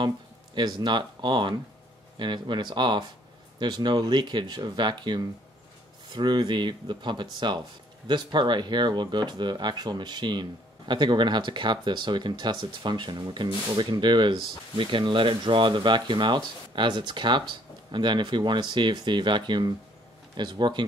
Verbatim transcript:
pump is not on, and it, when it's off, there's no leakage of vacuum through the, the pump itself. This part right here will go to the actual machine. I think we're going to have to cap this so we can test its function. And we can, what we can do is we can let it draw the vacuum out as it's capped, and then if we want to see if the vacuum is working